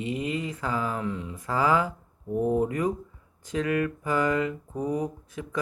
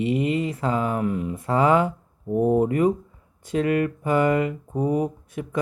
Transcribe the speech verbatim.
이, 삼, 사, 오, 육, 칠, 팔, 구, 십까지